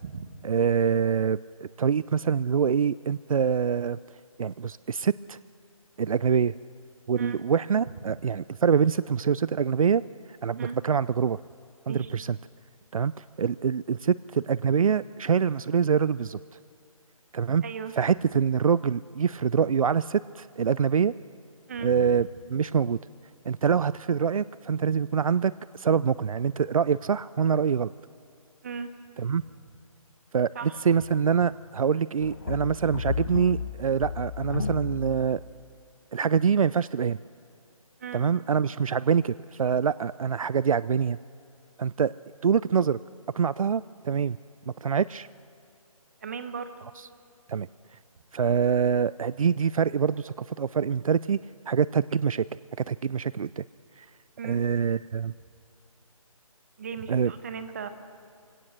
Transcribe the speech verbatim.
آآ طريقة مثلًا اللي هو إيه، أنت يعني بُص، السِت الأجنبية وال إمم. وإحنا أ يعني الفرق ما بين السِت المصرية والسِت الأجنبية، أنا بت إمم. باتكلّم عن تجربة hundred ماشي. percent تمام، ال ال السِت الأجنبية شايلة المسؤولية زي الراجل بالضبط، تمام، أيوه. فحتّة إن الراجل يفرض رأيه على السِت الأجنبية إمم. آآ مش موجودة، أنت لو هتفرض رأيك فأنت لازم يكون عندك سبب مقنع، إن أنت رأيك صح وأنا رأيي غلط. إمم. تمام، فlet's say صح. مثلًا إن أنا هاقول لِك إيه، أنا مثلًا مش عاجبني آآ لأ، أنا مثلًا الحاجة دي ما ينفعش تبقى هنا، إمم. تمام، أنا مش مش عاجباني كده، فلأ، أنا الحاجة دي عاجباني هنا، فأنت تقول وجهة نظرك، أقنعتها تمام، ما اقتنعتش تمام برضه. خلاص، تمام، فدي دي فرق برضه ثقافات أو فرق mentality، حاجات هتجيب مشاكل، حاجات هتجيب مشاكل قدّام. إمم. آآ ليه مش آآ بتقول تمام سبب؟